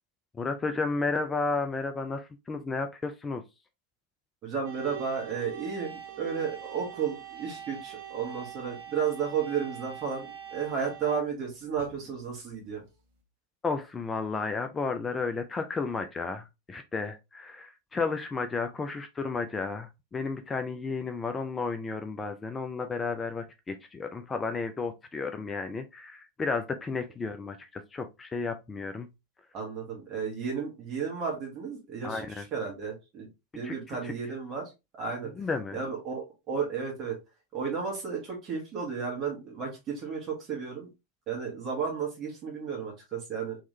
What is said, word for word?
Murat hocam merhaba, merhaba nasılsınız, ne yapıyorsunuz? Hocam merhaba, ee, iyiyim. Öyle okul, iş güç, ondan sonra biraz da hobilerimizden falan e, hayat devam ediyor. Siz ne yapıyorsunuz, nasıl gidiyor? Olsun vallahi ya, bu aralar öyle takılmaca, işte çalışmaca, koşuşturmaca. Benim bir tane yeğenim var, onunla oynuyorum bazen, onunla beraber vakit geçiriyorum falan, evde oturuyorum yani. Biraz da pinekliyorum açıkçası, çok bir şey yapmıyorum. Anladım. Ee, yeğenim, yeğenim var dediniz. E, Yaşı Aynen. küçük herhalde. E, Benim de Küçük bir tane küçük. yeğenim var. Aynen. Sizin de mi? Yani o, o evet evet. Oynaması çok keyifli oluyor. Yani ben vakit geçirmeyi çok seviyorum. Yani zaman nasıl geçtiğini bilmiyorum açıkçası. Yani